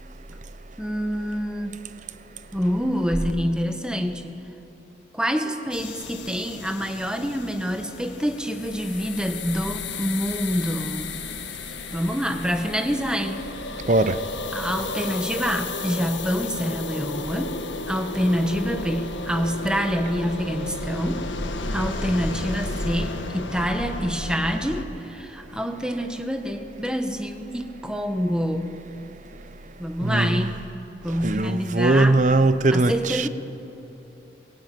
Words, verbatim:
Hum, uh, essa aqui é interessante. Quais os países que têm a maior e a menor expectativa de vida do mundo? Vamos lá, para finalizar, hein? Bora. Alternativa A, Japão e Serra Leoa. Alternativa B, Austrália e Afeganistão. Alternativa C, Itália e Chad. Alternativa D, Brasil e Congo. Vamos hum. lá, hein? Vamos finalizar. Eu vou na alternativa.